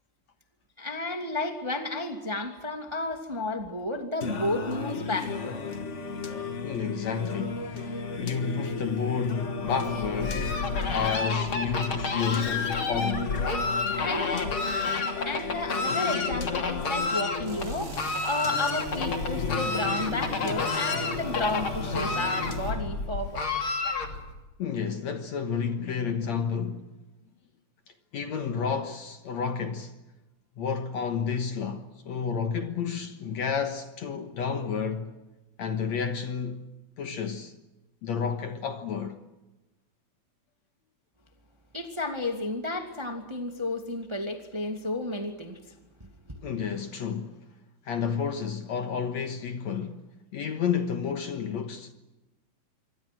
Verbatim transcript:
And like when I jump from a small boat, the boat moves backwards. Mm, exactly. You push the board backwards as you push yourself forward. And and the another example is like walking, you know, uh, our feet push the ground backward and the ground pushes our body forward. Mm, yes, that's a very clear example. Even rocks, rockets work on this law. So rocket push gas to downward and the reaction pushes the rocket upward. It's amazing that something so simple explains so many things. Mm, yes, true. And the forces are always equal. Even if the motion looks